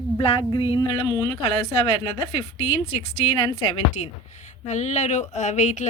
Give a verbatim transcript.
Black green എന്നുള്ള മൂന്ന് കളേഴ്സാണ് വരുന്നത്. Fifteen, sixteen and seventeen. നല്ലൊരു വെയ്റ്റിൽ